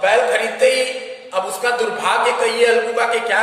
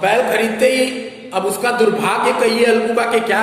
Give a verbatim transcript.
बैल खरीदते ही अब उसका दुर्भाग्य कहिए अलगूबा के क्या